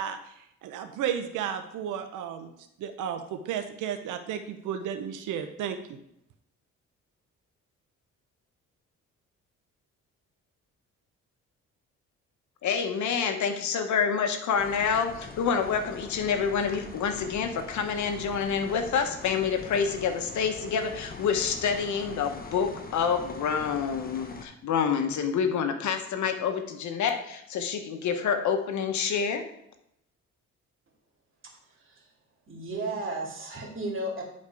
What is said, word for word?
And I praise God for um the, uh, for Pastor Cassidy. I thank you for letting me share. Thank you. Amen. Thank you so very much, Carnell. We want to welcome each and every one of you once again for coming in, joining in with us. Family that prays together, stays together. We're studying the book of Rome, Romans, and we're going to pass the mic over to Jeanette so she can give her opening share. Yes, you know,